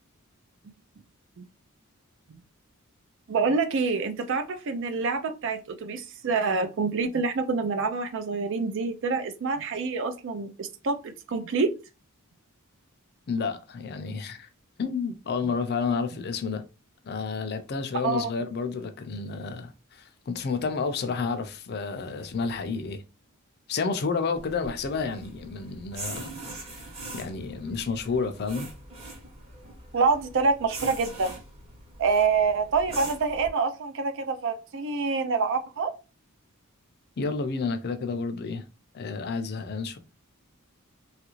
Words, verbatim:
بقول لك ايه، انت تعرف ان اللعبه بتاعت اتوبيس كومبليت اللي احنا كنا بنلعبها واحنا صغيرين دي طلع اسمها الحقيقي اصلا ستوب اتس كومبليت. لا يعني أول مرة فعلا أعرف الاسم ده. أنا لعبتها شوية وأنا اه، صغير برضو، لكن آه، كنتش مهتم أوي بصراحة أعرف آه، اسمها الحقيقي إيه. بس هي مشهورة بقى وكده، أنا بحسبها يعني من آه، يعني مش مشهورة، فاهمة؟ لا دي طلعت مشهوره جدا. آه طيب انا زهقانه اصلا كده كده، فتيجي نلعبها. يلا بينا، أنا كده كده برضو إيه، آه، قاعد زهقان شوية.